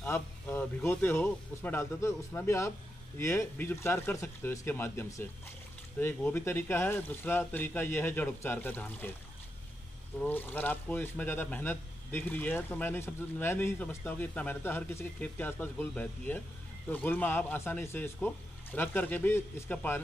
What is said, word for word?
आप भिगोते हो उसमें डालते हो तो उसमें भी आप ये बीज उपचार कर सकते हो इसके माध्यम से। तो एक वो भी तरीका है। दूसरा तरीका ये है जड़ उपचार का धान के। तो अगर आपको इसमें ज़्यादा मेहनत दिख रही है तो मैं नहीं समझ मैं नहीं समझता हूँ कि इतना मेहनत है। हर किसी के खेत के आसपास गुल बहती है, तो गुल में आप आसानी से इसको रख करके भी इसका पानी